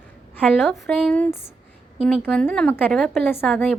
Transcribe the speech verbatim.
hello friends, இன்றைக்கி வந்து நம்ம கருவேப்பிலை சாதம்